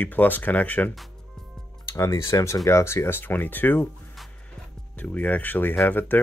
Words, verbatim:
plus connection on the Samsung Galaxy S twenty-two. Do we actually have it there?